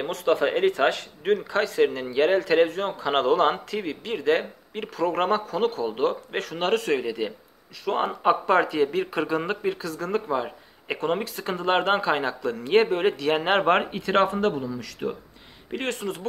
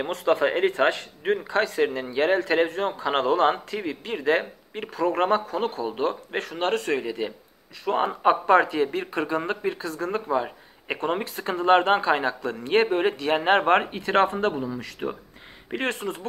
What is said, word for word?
Mustafa Elitaş dün Kayseri'nin yerel televizyon kanalı olan T V bir'de bir programa konuk oldu ve şunları söyledi. Şu an AK Parti'ye bir kırgınlık, bir kızgınlık var. Ekonomik sıkıntılardan kaynaklı. Niye böyle diyenler var? İtirafında bulunmuştu. Biliyorsunuz bu